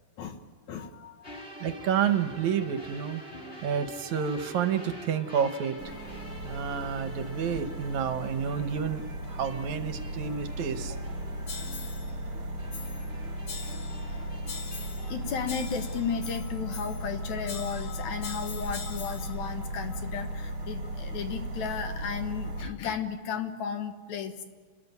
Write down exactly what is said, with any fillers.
I can't believe it, you know. It's uh, funny to think of it uh, that way now, you know, given how mainstream it is. It's an estimated to how culture evolves and how what was once considered rid- ridiculous and can become complex.